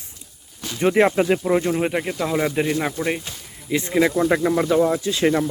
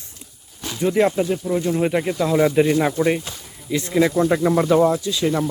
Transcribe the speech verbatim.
যদি আপনাদের প্রয়োজন হয়ে থাকে তাহলে আর দেরি না করে স্ক্রিনে কন্ট্যাক্ট নাম্বার দেওয়া আছে সেই নাম্বার